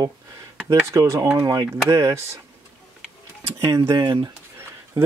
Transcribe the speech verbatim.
This goes on like this, and then